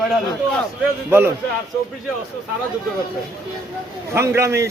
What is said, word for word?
বলো সংগ্রামী